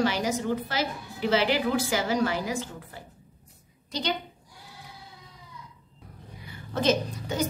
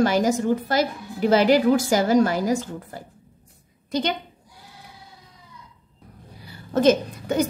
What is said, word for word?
Minus root five divided root seven minus root five. ठीक है, okay okay, तो इस